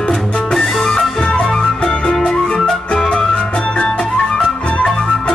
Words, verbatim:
(no speech)